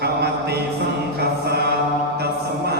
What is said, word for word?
ธัมมติสังคัสสะตัสสะ